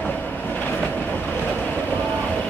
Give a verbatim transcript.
(no speech)